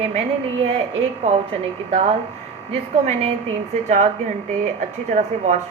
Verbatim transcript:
मैंने ली है एक पाव चने की दाल, जिसको मैंने तीन से चार घंटे अच्छी तरह से वॉश